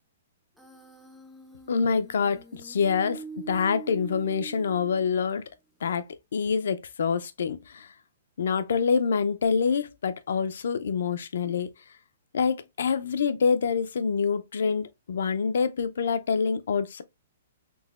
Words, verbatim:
Oh my god, yes, that information overload, that is exhausting. Not only mentally but also emotionally. Like every day there is a new trend. One day people are telling odds